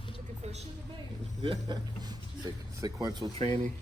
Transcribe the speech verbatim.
Looking for a sugar baby. Yeah. Se- sequential training.